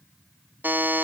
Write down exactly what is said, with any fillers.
(no speech)